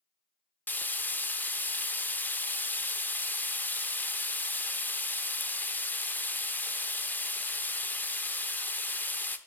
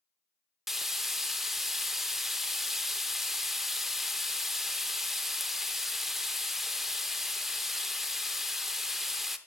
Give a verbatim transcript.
(no speech)